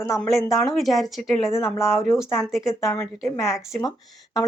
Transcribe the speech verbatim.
നമ്മൾ എന്താണോ വിചാരിച്ചിട്ടുള്ളത് നമ്മൾ ആ ഒരു സ്ഥാനത്തേക്ക് എത്താൻ വേണ്ടിയിട്ട് മാക്സിമം നമ്മൾ